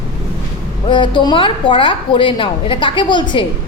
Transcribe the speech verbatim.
তোমার পড়া করে নাও। এটা কাকে বলছে?